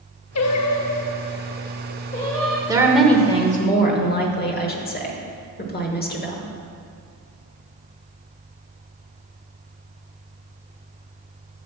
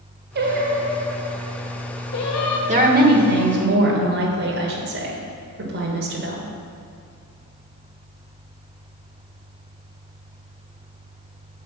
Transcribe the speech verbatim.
"There are many things more unlikely, I should say," replied Mr. Bell.